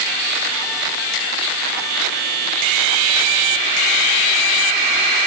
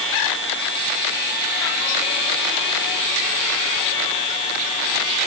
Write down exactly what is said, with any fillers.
(no speech)